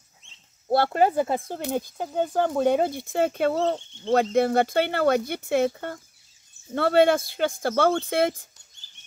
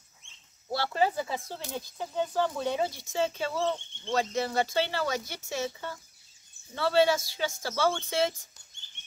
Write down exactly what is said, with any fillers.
wakulaza kasubi nekitegeeza mbu leero giteekewo wadde nga tolina wagiteeka. Nobeera stressed about it.